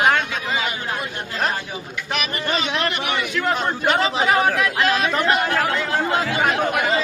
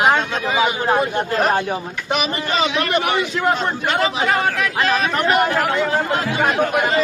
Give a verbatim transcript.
તમે